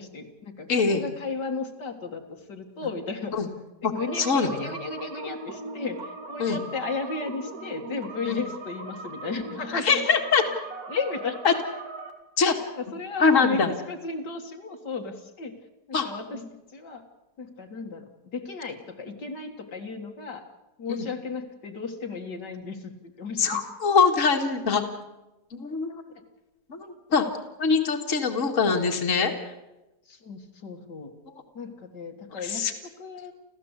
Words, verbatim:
して、なんかこえこがえ。会話のスタートだとすると、みたいな。うん。で、ぐあ、にゃぐにゃぐにゃぐそうなんだ。にゃぐにゃぐにゃってして、こううん。やってあやふやにして、全部うん。イエスと言いますみたいな。え？みたいな。あ、じゃなんかそれはあ、なんだ。メキシコ人同士もそうだし、なんかあ、私たちは、なんかなんだろう、できないとかいけないとかいうのが、申しうん。訳なくてどうしても言えないんですって言ってましそた。うなんだ。うーん。なんか、国としての文化なんですね。そうそうそあ、う。なんかね、だから約あ、す束